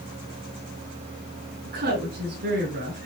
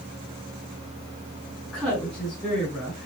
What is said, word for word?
cut, which is very rough.